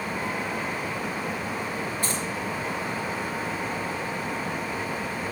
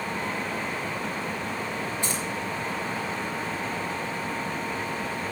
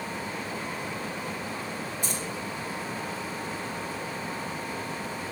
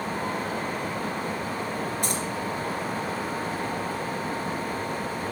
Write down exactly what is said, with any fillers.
(no speech)